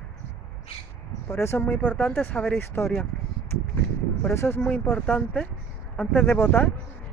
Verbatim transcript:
Por eso es muy importante saber historia. Por eso es muy importante, antes de votar,